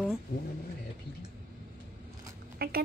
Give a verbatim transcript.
Oh, look at that, P D.